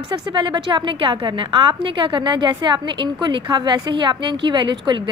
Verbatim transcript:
सबसे पहले बच्चे आपने क्या करना है, आपने क्या करना है जैसे आपने इनको लिखा वैसे ही आपने इनकी वैल्यूज़ को लिख देना।